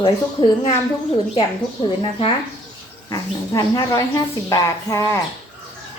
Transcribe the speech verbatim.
สวยทุกผืนงามทุกผืนแจ่มทุกผืนนะคะอ่ะ หนึ่งพันห้าร้อยห้าสิบบาทค่ะ